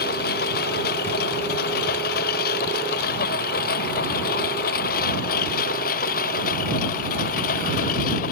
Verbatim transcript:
(no speech)